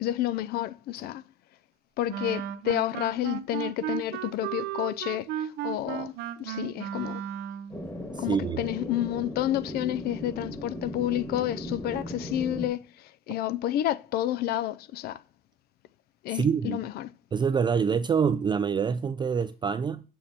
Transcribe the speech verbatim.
Eso es lo mejor, o sea, porque te ahorras el tener que tener tu propio coche o sí, es como, como que Sí, tenés un montón de opciones que es de transporte público, es súper accesible, eh, puedes ir a todos lados, o sea, es lo sí, mejor. eso es verdad. Yo, de hecho, la mayoría de gente de España